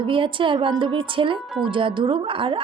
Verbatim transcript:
বান্ধবী আছে আর বান্ধবীর ছেলে পূজা, ধ্রুব আর